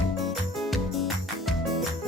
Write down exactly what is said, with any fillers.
(no speech)